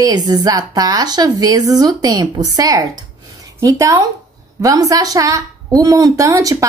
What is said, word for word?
vezes a taxa vezes o tempo, certo? Então, vamos achar o montante para